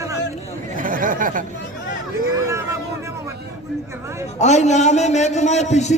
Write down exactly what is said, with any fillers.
आई नाम है महकमा